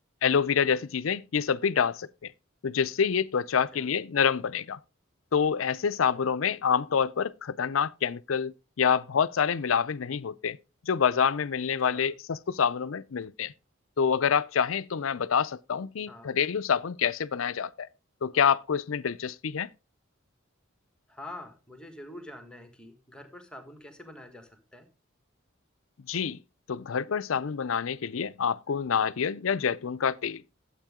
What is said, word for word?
Aloe vera जैसी चीज़ें ये सब भी डाल सकते हैं, तो जिससे ये त्वचा के लिए नरम बनेगा। तो ऐसे साबुनों में आमतौर पर खतरनाक केमिकल या बहुत सारे मिलावे नहीं होते, जो बाजार में मिलने वाले सस्ते साबुनों में मिलते हैं। तो अगर आप चाहें तो मैं बता सकता हूँ कि हाँ। घरेलू साबुन कैसे बनाया जाता है। तो क्या आपको इसमें दिलचस्पी है? हाँ, मुझे ज़रूर जानना है कि घर पर साबुन कैसे बनाया जा सकता है। जी, तो घर पर साबुन बनाने के लिए आपको नारियल या जैतून का तेल,